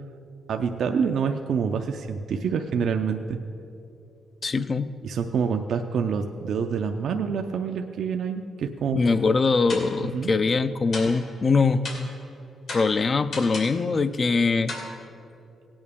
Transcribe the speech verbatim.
habitable, no es como bases científicas generalmente. Sí, pues. Y son como contadas con los dedos de las manos las familias que viven ahí, que es como... Me acuerdo ¿Mm? que habían como un, unos problemas por lo mismo de que